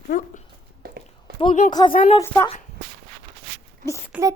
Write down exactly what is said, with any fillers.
bugün kazanırsa bisiklet